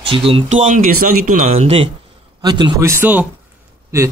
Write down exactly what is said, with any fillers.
지금 또 한 개 싹이 또 나는데 하여튼 벌써 네